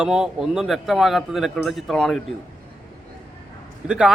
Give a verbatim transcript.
ഒന്നും വ്യക്തമാകാത്തതിനൊക്കെയുള്ള ചിത്രമാണ് കിട്ടിയത്. ഇത്